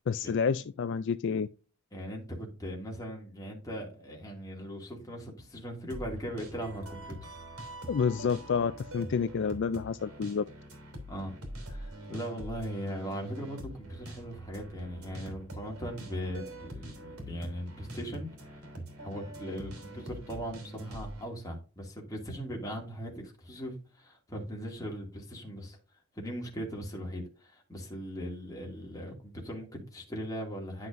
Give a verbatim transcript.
بس العشق طبعا جي تي اي. يعني انت كنت مثلا، يعني انت يعني لو وصلت مثلا بلاي ستيشن تلاتة وبعد كده بقيت تلعب على الكمبيوتر. بالظبط، اه انت فهمتني كده، ده اللي حصل بالظبط. اه. لا والله يعني، وعلى فكرة برضه الكمبيوتر حلو في حاجات، يعني يعني مقارنة ب يعني البلاي ستيشن، هو ال- الكمبيوتر طبعا بصراحة أوسع، بس البلاي ستيشن بيبقى عنده حاجات اكسكلوسيف فما بتنزلش غير البلاي ستيشن بس. فدي مشكلتها بس الوحيدة. بس ال ال الكمبيوتر ممكن تشتري لعبة ولا حاجة